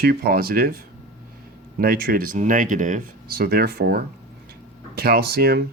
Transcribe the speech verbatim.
two positive, nitrate is negative, so therefore calcium